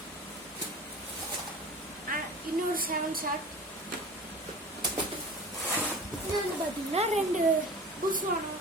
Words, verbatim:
இன்னொரு seven shot. இது வந்து பாத்தீங்கன்னா ரெண்டு புஷ்வானம்